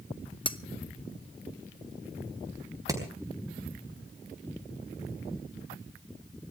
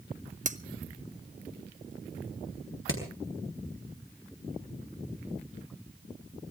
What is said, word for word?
(no speech)